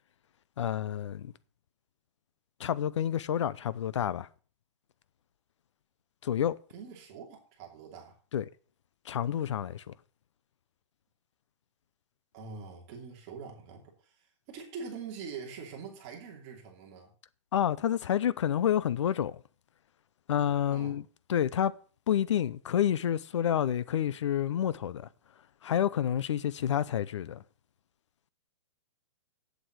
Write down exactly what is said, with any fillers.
嗯，差不多跟一个手掌差不多大吧，左右。跟一个手掌差不多大。对，长度上来说。啊，跟一个手掌差不多。那这这个东西是什么材质制成的呢？啊，它的材质可能会有很多种。嗯，嗯，对，它不一定，可以是塑料的，也可以是木头的，还有可能是一些其他材质的。